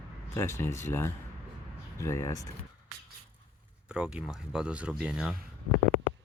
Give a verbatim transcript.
Też nie jest źle, że jest. Progi ma chyba do zrobienia.